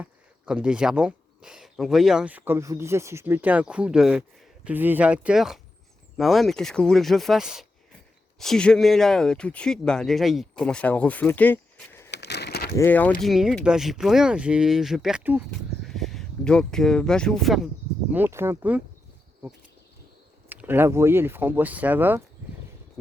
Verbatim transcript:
comme des herbants. Donc vous voyez, hein, comme je vous disais, si je mettais un coup de pulvérisateur, bah ouais, mais qu'est-ce que vous voulez que je fasse? Si je mets là euh, tout de suite, bah déjà il commence à reflotter. Et en dix minutes, bah j'ai plus rien, j'ai, je perds tout. Donc euh, bah, je vais vous faire montrer un peu. Donc, là vous voyez les framboises ça va.